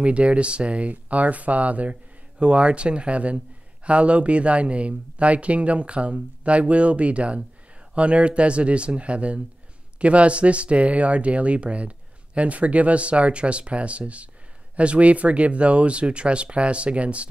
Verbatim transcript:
We dare to say, Our Father, who art in heaven, hallowed be thy name. Thy kingdom come, thy will be done, on earth as it is in heaven. Give us this day our daily bread, and forgive us our trespasses, as we forgive those who trespass against us.